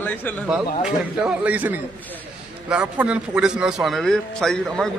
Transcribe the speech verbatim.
ভাল লাগিছে নেকি? আপুনি ফকৰি চিনেমা চোৱা নাই চাই আমাৰ